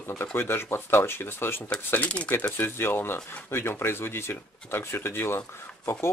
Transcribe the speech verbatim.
на такой даже подставочке. Достаточно так солидненько это все сделано. Ну, видимо, производитель так все это дело упаковывает.